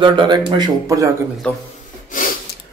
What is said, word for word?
Direct मैं shop पर जाकर मिलता हूँ।